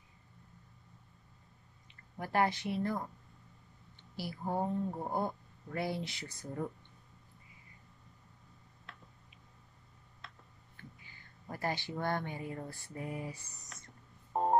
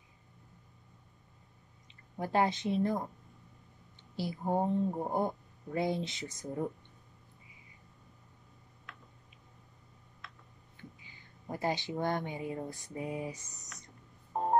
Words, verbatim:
私の日本語を練習する。私はメリーロスです。